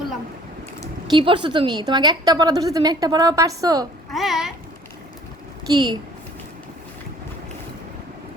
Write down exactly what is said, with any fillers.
কি পড়ছো তুমি? তোমাকে একটা পড়া ধরছো, তুমি একটা পড়াও পারছো? হ্যাঁ। কি